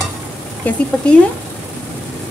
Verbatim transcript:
कैसी पकी है?